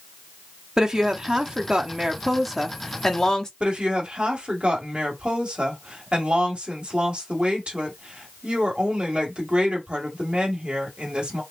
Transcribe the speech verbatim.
But if you have half forgotten Mariposa and long but if you have half forgotten Mariposa and long since lost the way to it, you are only like the greater part of the men here in this